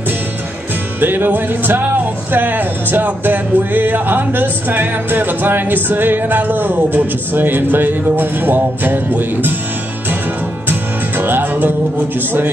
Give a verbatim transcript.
Baby, when you talk that, talk that way, I understand everything you say, and I love what you're saying, baby, when you walk that way. Well, I love what you're saying.